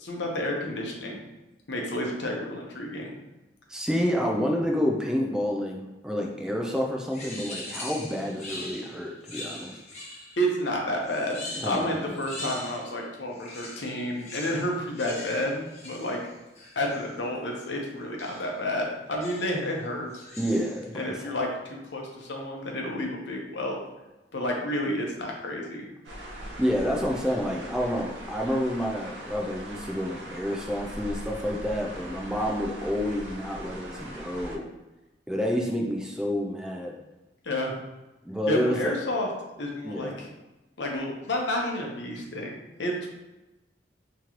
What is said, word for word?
Something about the air conditioning makes laser tag real intriguing. See, I wanted to go paintballing or like airsoft or something, but like, how bad does it really hurt, to be honest? It's not that bad. I went the first time when I was like twelve or thirteen, and it hurt pretty bad then, but like, as an adult, it's it's really not that bad. I mean, they, it hurts. Yeah. And if you're like too close to someone, then it'll leave a big welt. But like, really, it's not crazy. Yeah, that's what I'm saying. Like, I don't know. I remember my brother used to go to airsoft and stuff like that, but my mom would always not let us go. Yo, that used to make me so mad. Yeah. But yeah, it was, airsoft is more yeah. like, like not, not even a beast thing. It's